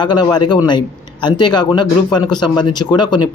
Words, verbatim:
శాఖల వారీగా ఉన్నాయి. అంతేకాకుండా గ్రూప్ వన్కు సంబంధించి కూడా కొన్ని